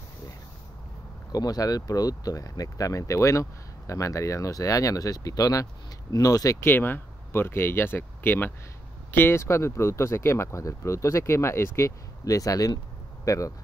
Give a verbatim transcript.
Cómo sale el producto, netamente bueno. La mandarina no se daña, no se espitona, no se quema, porque ella se quema. ¿Qué es cuando el producto se quema? Cuando el producto se quema es que le salen, perdón,